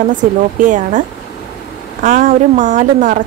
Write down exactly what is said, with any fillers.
സിലോപ്പിയയാണ്. ആ ഒരു മാല് നിറ